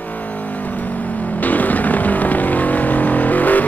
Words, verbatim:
(no speech)